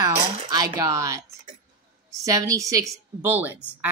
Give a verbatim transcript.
Now I got seventy-six bullets. I